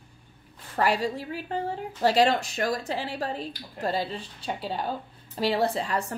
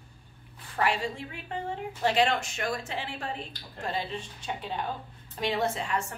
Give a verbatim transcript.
privately read my letter. Like, I don't show it to anybody, okay. but I just check it out. I mean, unless it has something